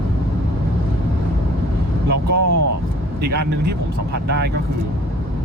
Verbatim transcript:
แล้วก็อีกอันหนึ่งที่ผมสัมผัสได้ก็คือ